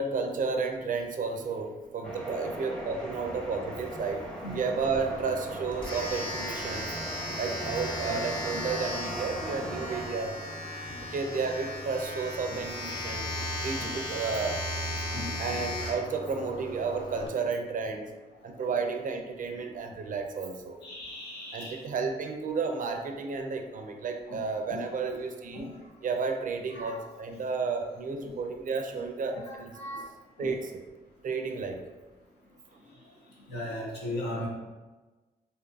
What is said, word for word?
culture and trends also. From the if you're talking about the positive side, we have a trust shows of education like more uh, like older than media, we have new media. Okay, they have trust shows of education, teach uh, and also promoting our culture and trends and providing the entertainment and relax also, and it helping to the marketing and the economic, like uh, whenever you see, yeah, by trading also in the news reporting they are showing the trades trading like. Yeah, yeah, actually, um,